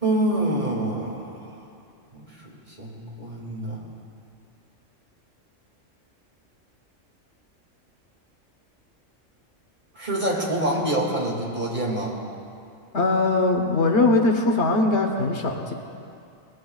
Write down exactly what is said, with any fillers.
嗯，水相关的。是在厨房比较看的多见吗？呃，我认为在厨房应该很少见。